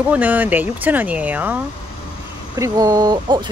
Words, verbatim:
요거는 네 육천 원이에요. 그리고 어